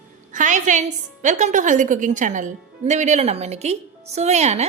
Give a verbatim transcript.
Hi friends, welcome to healthy cooking channel. இந்த வீடியோவில் நம்ம இன்னைக்கு சுவையான